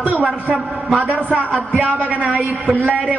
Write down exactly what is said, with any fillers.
പത്ത് വർഷം മദ്രസ അധ്യാപകനായി പിള്ളേരെ